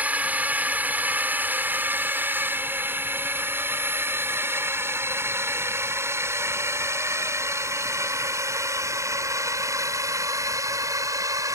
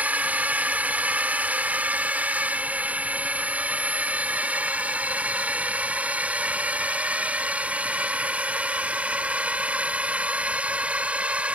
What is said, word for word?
(no speech)